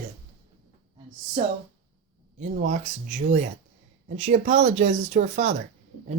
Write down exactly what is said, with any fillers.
And so, in walks Juliet, and she apologizes to her father, and